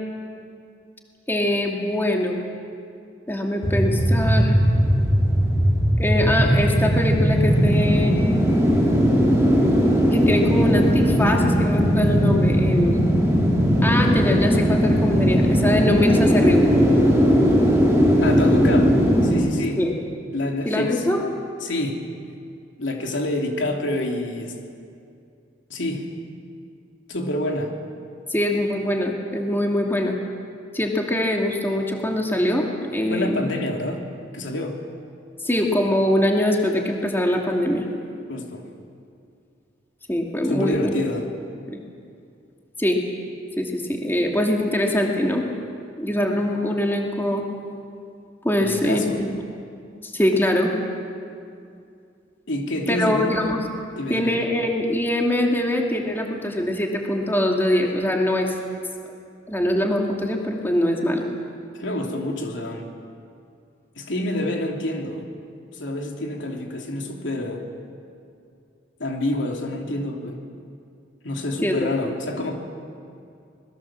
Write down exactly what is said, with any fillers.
Eh, bueno, déjame pensar. Eh, ah, esta película que es de... que tiene como un antifaz, es que no me acuerdo el nombre. Eh, ah, ya, ya, ya sé cuál te recomendaría. Esa de No mires hacia arriba. Ah, Don't Look Up. Sí, sí, sí. Sí. La de ¿Y la has Netflix. visto? Sí. La que sale de DiCaprio y... Sí. Súper buena. Sí, es muy buena, es muy, muy buena. Siento que me gustó mucho cuando salió. Fue en la eh, pandemia, ¿verdad? Que salió. sí, como un año después de que empezara la pandemia. Justo. Sí, fue Súper muy buena. divertido. Sí, sí, sí, sí. Eh, pues es interesante, ¿no? Y usaron un, un elenco, pues, eh, Discaso. sí, claro. ¿Y qué tienes Pero, en...? digamos, Dime, dime. tiene en IMDb, tiene la puntuación de siete punto dos de diez. O sea, no es, o sea, no es la mejor puntuación, pero pues no es mala. A mí me gustó mucho, o sea... Es que IMDb no entiendo. O sea, a veces tiene calificaciones súper ambiguas, o sea, no entiendo, pues. No sé, Sí, es súper verdad. raro. O sea, como...